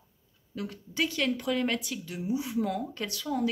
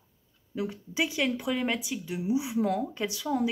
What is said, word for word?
Donc, dès qu'il y a une problématique de mouvement, qu'elle soit en